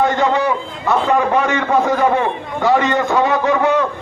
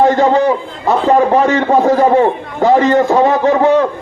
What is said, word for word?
যাব, আপনার বাড়ির পাশে যাব, দাঁড়িয়ে সভা করব।